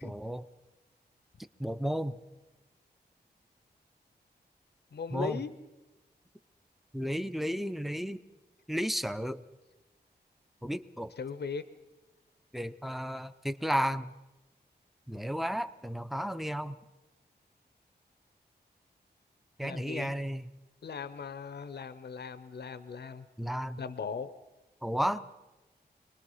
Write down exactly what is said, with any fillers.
bộ bộ môn môn môn lý lý lý lý lý sự. Cô biết Ủa, sự việc việc uh, việc làm. Dễ quá, từ nào khó hơn đi không? Gán làm nghĩ gì ra đi. làm à, làm làm làm làm Làm. làm bộ. Ủa